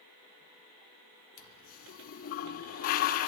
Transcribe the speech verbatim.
(no speech)